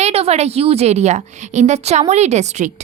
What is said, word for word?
of a huge area in the Chamoli district.